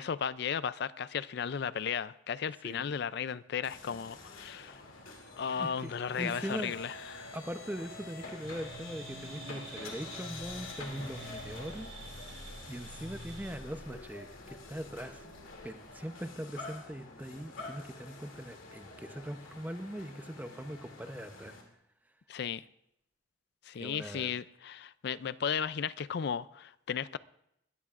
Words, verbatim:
Eso llega a pasar casi al final de la pelea, casi al final de la raid entera, es como... Oh, un dolor de cabeza horrible. Aparte de eso tenés que ver el tema de que tenés la Acceleration Bomb, tenés los meteoros, y encima tiene a Losmache, que está atrás, que siempre está presente y está ahí, y tienes que tener en cuenta en qué se transforma Luma y en qué se transforma el compadre de atrás. Sí, sí, una... sí, me, me puedo imaginar que es como tener